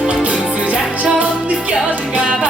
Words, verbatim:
어떤 수자처럼 느껴질까봐